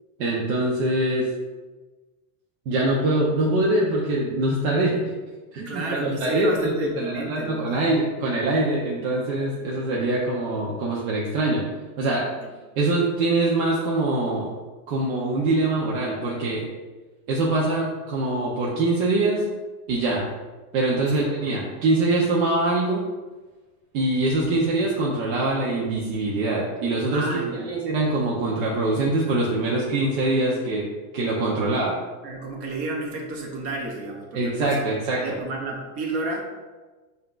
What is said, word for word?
Entonces, ya no puedo, no podré porque no estaré. Claro, Cuando y sería estaré, bastante estaré deprimente, hablando con ¿no? aire, con el aire, entonces eso sería como, como súper extraño. O sea, eso tienes más como, como un dilema moral, porque eso pasa como por quince días y ya. Pero entonces él tenía quince días tomaba algo y esos quince días controlaba la invisibilidad. Y los otros quince Ay, días eran como contraproducentes por los primeros quince días que, que lo controlaba. claro, como que le dieron efectos secundarios, digamos, porque al final se Exacto, podía exacto. tomar la píldora